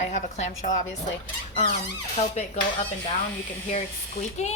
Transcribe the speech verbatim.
I have a clamshell, obviously, um, help it go up and down. You can hear it squeaking.